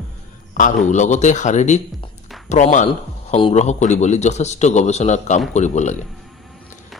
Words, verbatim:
আৰু লগতে শাৰীৰিক প্ৰমাণ সংগ্ৰহ কৰিবলৈ যথেষ্ট গৱেষণা কাম কৰিব লাগে।